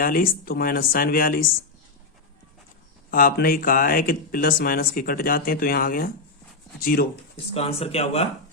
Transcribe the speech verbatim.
बयालीस तो minus sign बयालीस। आपने ही कहा है कि प्लस माइनस के कट जाते हैं, तो यहाँ आ गया जीरो। इसका आंसर क्या होगा?